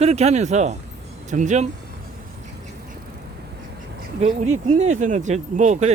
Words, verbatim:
그렇게 하면서 점점 그 우리 국내에서는 뭐 그래